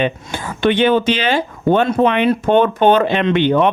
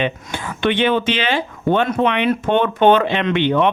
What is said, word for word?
तो ये होती है one point four four M B.